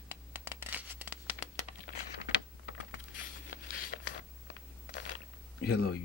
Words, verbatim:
Hello,